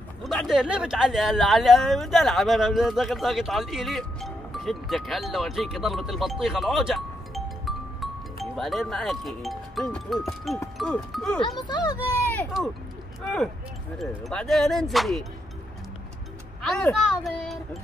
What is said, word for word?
وبعدين ليه بتعلي هلا علي دلع انا ضاقط ضاقط على لي شدك هلا واجيك ضربة البطيخة العوجة وبعدين معاكي عمو صابر وبعدين انزلي عمو صابر